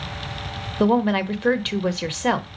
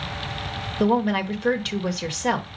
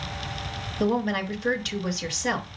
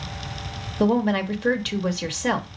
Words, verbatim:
The woman I referred to was yourself.